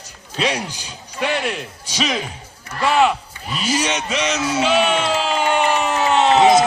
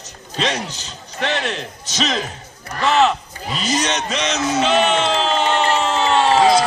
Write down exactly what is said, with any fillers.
pięć, cztery, trzy, dwa, jeden.